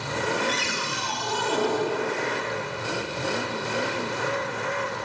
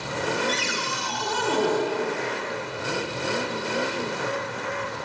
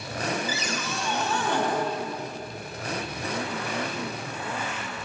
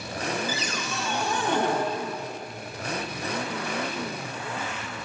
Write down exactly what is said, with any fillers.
(no speech)